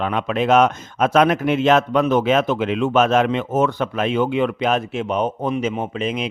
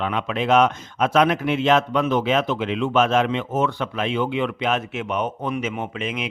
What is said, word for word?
आना पड़ेगा। अचानक निर्यात बंद हो गया तो घरेलू बाजार में और सप्लाई होगी और प्याज के भाव औंधे मुँह पड़ेंगे।